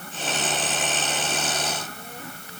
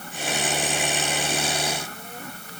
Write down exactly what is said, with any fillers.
(no speech)